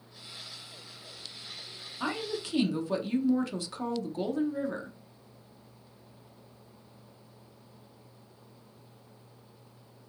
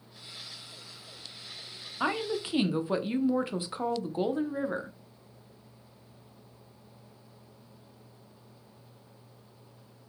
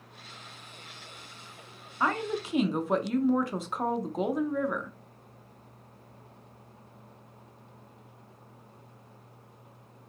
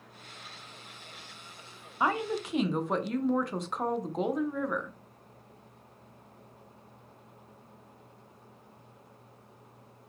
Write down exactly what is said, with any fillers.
I am the king of what you mortals call the Golden River.